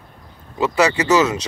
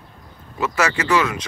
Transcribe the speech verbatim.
Вот так и должен